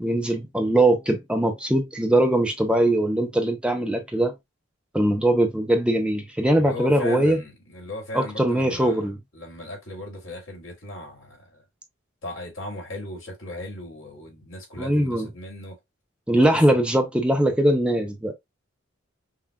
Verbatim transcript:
وينزل الله، وبتبقى مبسوط لدرجة مش طبيعية، واللي انت اللي انت عامل الأكل ده. فالموضوع بيبقى بجد جميل، فدي أنا هو بعتبرها هواية فعلا اللي هو فعلا أكتر برضو ما هي لما شغل. لما الاكل برضو في الاخر بيطلع طع- طعمه حلو وشكله حلو والناس كلها أيوه، تنبسط منه. اللحلة بتحس. بالظبط، اللحلة كده الناس بقى.